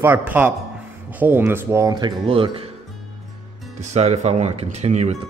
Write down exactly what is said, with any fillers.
If I pop a hole in this wall and take a look, decide if I want to continue with the